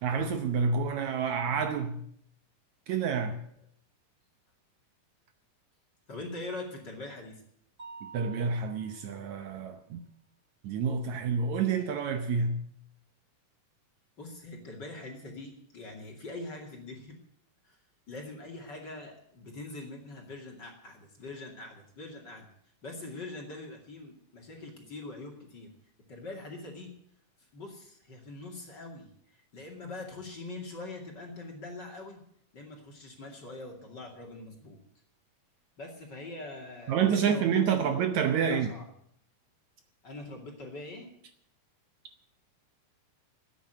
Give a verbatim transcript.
احبسه في البلكونه واقعده كده يعني. طب انت ايه رايك في التربيه الحديثه؟ التربيه الحديثه دي نقطه حلوه، قول لي انت رايك فيها. بص، هي التربيه الحديثه دي يعني في اي حاجه في الدنيا لازم اي حاجه بتنزل منها فيرجن احدث فيرجن احدث فيرجن احدث. بس الفيرجن ده بيبقى فيه مشاكل كتير وعيوب كتير. التربيه الحديثه دي بص هي في النص قوي. لا اما بقى تخش يمين شويه تبقى انت متدلع قوي، لا اما تخش شمال شويه وتطلعك راجل مظبوط. بس فهي طب انت شايف ان انت موضوع اتربيت تربيه موضوع ايه؟ صعب. انا اتربيت تربيه ايه؟